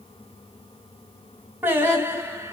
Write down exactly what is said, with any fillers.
(no speech)